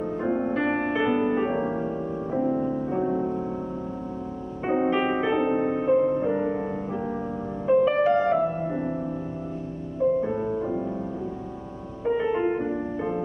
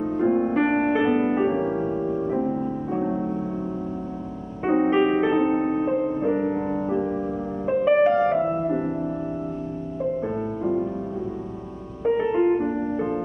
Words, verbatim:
(no speech)